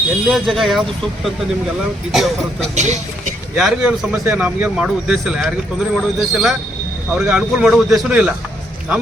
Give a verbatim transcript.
ಎಲ್ಲೇ ಜಾಗ ಯಾವುದು ಸೂಕ್ತ ಅಂತ ನಿಮಗೆಲ್ಲ ವಿಡಿಯೋ ತರಿಸ್ತೀವಿ. ಯಾರಿಗೂ ಏನು ಸಮಸ್ಯೆ ನಮಗೇನು ಮಾಡೋ ಉದ್ದೇಶ ಇಲ್ಲ, ಯಾರಿಗೂ ತೊಂದರೆ ಮಾಡೋ ಉದ್ದೇಶ ಇಲ್ಲ, ಅವ್ರಿಗೆ ಅನುಕೂಲ ಮಾಡೋ ಉದ್ದೇಶವೂ ಇಲ್ಲ.